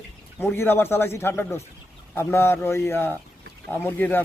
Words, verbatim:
মুরগির আবার চালাইছি ঠান্ডার ডোজ, আপনার ওই মুরগির